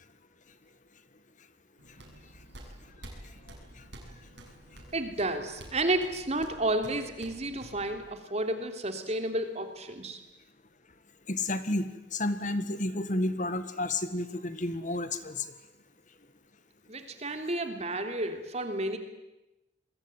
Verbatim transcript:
It does, and it's not always easy to find affordable, sustainable options. Exactly. Sometimes the eco-friendly products are significantly more expensive. Which can be a barrier for many.